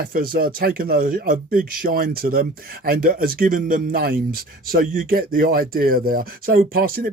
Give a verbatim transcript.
has uh, taken a, a big shine to them and uh, has given them names, so you get the idea there. So passing it